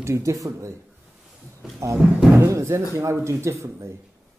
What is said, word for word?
do differently. Um, I don't think there's anything I would do differently